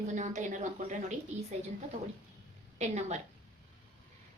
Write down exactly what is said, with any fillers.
ಗುಣ ಅಂತ ಏನಾರು ಅಂದ್ಕೊಂಡ್ರೆ ನೋಡಿ ಈ ಸೈಜ್ ಅಂತ ತಗೊಳ್ಳಿ ಟೆನ್ ನಂಬರ್